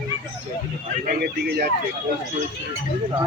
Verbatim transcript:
দিকে যাচ্ছে